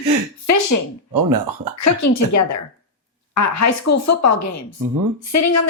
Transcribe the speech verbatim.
Fishing. Oh, no. Cooking together. Uh, high school football games. Mm-hmm. Sitting on the